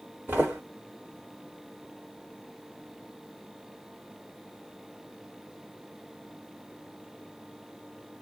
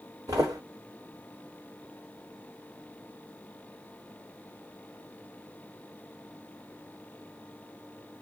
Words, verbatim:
(no speech)